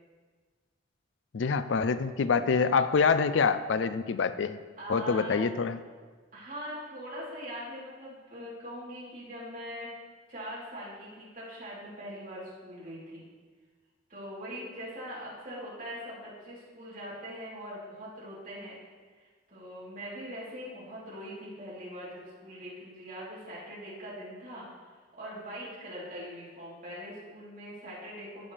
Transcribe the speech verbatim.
जी हाँ, पहले दिन की बातें आपको याद है क्या? पहले दिन की बातें हो तो बताइए थोड़ा। आ, हाँ थोड़ा सा याद है, मतलब अ, कहूंगी कि जब मैं चार साल की थी तब शायद मैं पहली बार स्कूल गई थी। तो वही जैसा अक्सर होता है, सब बच्चे स्कूल जाते हैं और बहुत रोते हैं। तो मैं भी वैसे ही बहुत रोई थी पहली बार जब स्कूल गई थी। मुझे याद है सैटरडे का दिन था और वाइट कलर का यूनिफॉर्म, पहले स्कूल में सैटरडे को